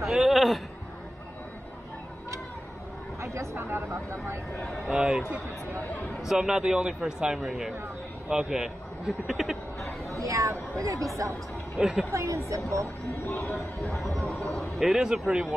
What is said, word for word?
I just found out about them like nice. two weeks ago. So I'm not the only first timer here. No. Okay. Yeah, we're gonna be stumped. Plain and simple. It is a pretty warm